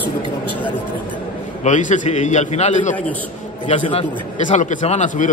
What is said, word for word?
Asumo que vamos a dar el treinta. Lo dices y, y al final es lo años, y al final es a lo que se van a subir.